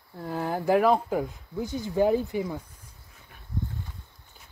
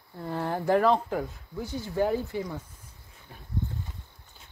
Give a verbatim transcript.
uh, the Doctor, which is very famous.